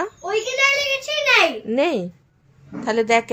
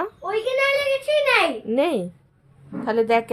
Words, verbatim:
ওই কিনারে লেগেছে নাই নেই তাহলে দেখ